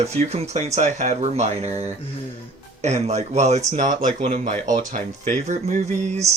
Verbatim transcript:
A few complaints I had were minor, mm-hmm. and, like, while it's not, like, one of my all-time favorite movies,